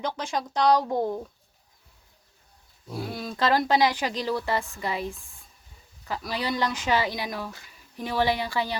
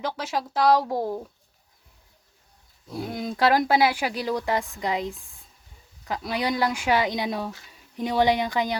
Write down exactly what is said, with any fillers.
Dok ba siyang tawo? Mm, karon pa na siya gilutas, guys. Ka ngayon lang siya inano, hiniwalay ng kanyang